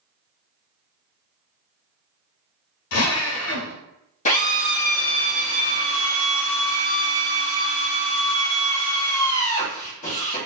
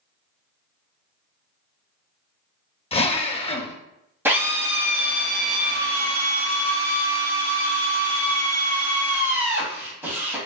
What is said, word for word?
(no speech)